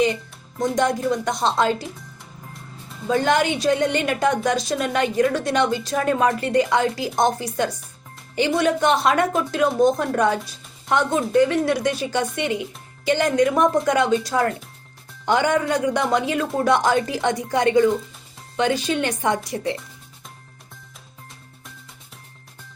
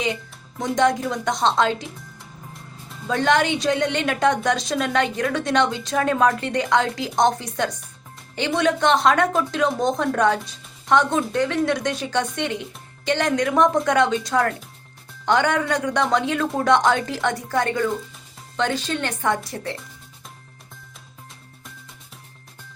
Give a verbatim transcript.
ಮುಂದಾಗಿರುವಂತಹ IT. Ballari ಜೈಲಲ್ಲಿ ನಟ ದರ್ಶನನ್ನ ಎರಡು ದಿನ ವಿಚಾರಣೆ ಮಾಡಲಿದೆ ಐಟಿ ಆಫೀಸರ್ಸ್. ಈ ಮೂಲಕ ಹಣ ಕೊಟ್ಟಿರೋ ಮೋಹನ್ ರಾಜ್ ಹಾಗೂ ಡೆವಿಲ್ ನಿರ್ದೇಶಕ ಸೇರಿ ಕೆಲ ನಿರ್ಮಾಪಕರ ವಿಚಾರಣೆ. ಆರ್ ಆರ್ ನಗರದ ಮನೆಯಲ್ಲೂ ಕೂಡ ಐಟಿ ಅಧಿಕಾರಿಗಳು ಪರಿಶೀಲನೆ ಸಾಧ್ಯತೆ.